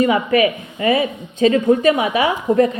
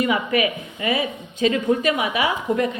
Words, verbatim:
주님 앞에 에, 죄를 볼 때마다 고백할